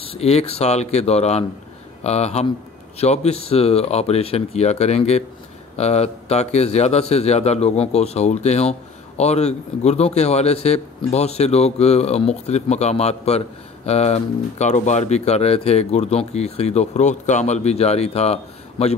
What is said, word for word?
एक साल के दौरान हम चौबीस ऑपरेशन किया करेंगे ताकि ज़्यादा से ज़्यादा लोगों को सहूलतें हों। और गुर्दों के हवाले से बहुत से लोग मुख्तलिफ़ मकामात पर कारोबार भी कर रहे थे, गुर्दों की ख़रीदो फ़रोख्त का अमल भी जारी था।